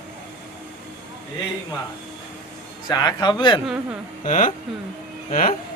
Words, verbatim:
এই মা চা খাবেন? হ্যাঁ হ্যাঁ